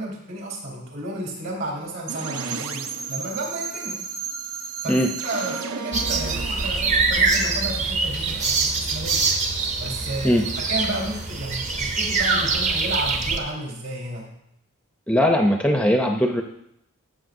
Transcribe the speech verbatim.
بتتبني اصلا وتقول لهم الاستلام بعد مثلا سنه لما المبنى يتبني. المكان بقى ممكن يعني تفتكر بقى المكان هيلعب دور عامل ازاي هنا؟ لا لا المكان هيلعب دور